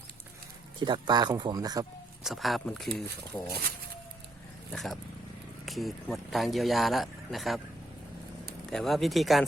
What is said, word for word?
ที่ดักปลาของผมนะครับสภาพมันคือโอ้โหนะครับคือหมดทางเยียวยาแล้วนะครับแต่ว่าวิธีการ